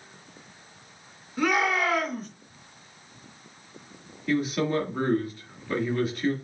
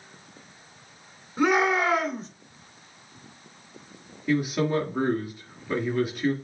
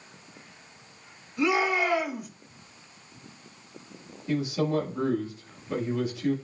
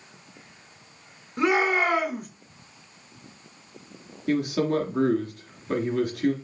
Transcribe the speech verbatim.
He was somewhat bruised, but he was too